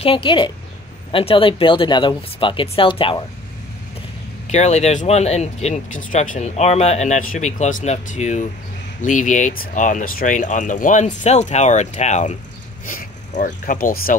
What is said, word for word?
can't get it until they build another bucket cell tower. Currently, there's one in, in construction in Arma, and that should be close enough to alleviate on the strain on the one cell tower in town, or a couple cell